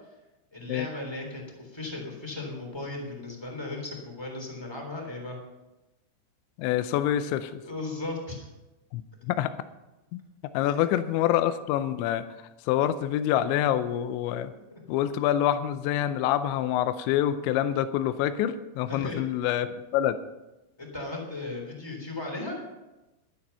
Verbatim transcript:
اللعبة اللي هي كانت اوفيشال اوفيشال موبايل بالنسبة لنا، نمسك موبايل لسه نلعبها، ايه بقى؟ سوبي سيرفس. بالظبط. انا فاكر في مره اصلا آه، صورت فيديو عليها و... و... وقلت بقى اللي هو احنا ازاي هنلعبها وما اعرفش ايه والكلام ده كله، فاكر لما كنا في ال- في البلد. انت عملت فيديو يوتيوب عليها؟